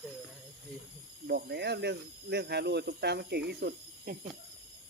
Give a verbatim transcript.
เจอนะพี่บอกแล้วเรื่องเรื่องฮารุตุ๊กตามันเก่งที่สุด